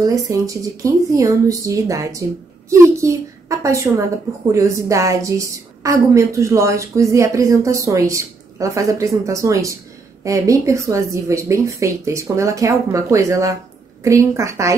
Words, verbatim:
adolescente de quinze anos de idade. Kiki, apaixonada por curiosidades, argumentos lógicos e apresentações. Ela faz apresentações é, bem persuasivas, bem feitas. Quando ela quer alguma coisa, ela cria um cartaz